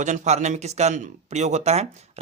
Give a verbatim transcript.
Nitrogen फाड़ने में किसका प्रयोग होता है?